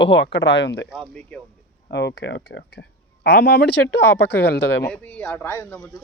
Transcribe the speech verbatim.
ఓహో అక్కడ రాయి ఉంది. మీకే ఉంది. Okay okay okay. ఆ మామిడి చెట్టు ఆ పక్కకి వెళ్తుందేమో.